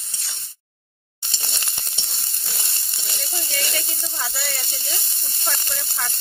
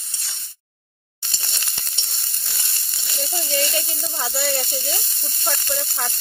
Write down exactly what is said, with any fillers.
দেখুন গ্রেভিটা কিন্তু ভাজা হয়ে গেছে, যে ফুটফাট করে ফাট